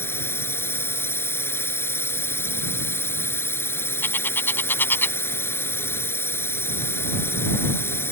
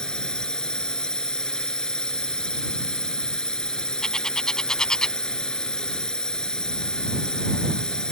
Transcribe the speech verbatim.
(no speech)